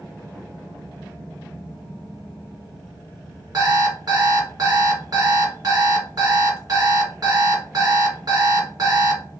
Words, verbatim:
(no speech)